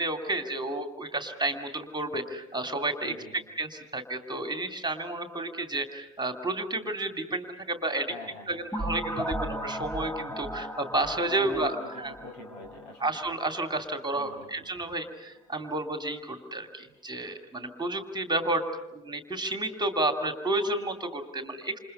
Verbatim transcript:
ওকে যে ও ওই কাজটা টাইম মতন করবে। আ সবার একটা হুম, এক্সপেক্টেন্সি থাকে। তো এই জিনিসটা আমি মনে করি কি যে আ প্রযুক্তির উপর যদি ডিপেন্ডেন্ট থাকেন বা অ্যাডিক্টিভ হ্যাঁ, থাকেন তাহলে কিন্তু দেখবেন আপনার সময় কিন্তু আ পাস হয়ে যাবে বা ম্যানেজ করা হ্যাঁ, কঠিন হয়ে যায় আসলেই। আসল আসল কাজটা করা হবে হুম, না। এর জন্য ভাই আমি বলব যে ই করতে আরকি যে মানে প্রযুক্তির ব্যবহার মানে একটু সীমিত বা আপনার প্রয়োজন মতো করতে মানে এক্স